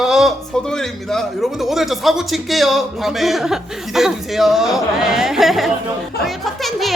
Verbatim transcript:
어, 서도일입니다. 여러분들 오늘 저 사고 칠게요. 밤에 기대해 주세요. 네. 여기 커튼 뒤에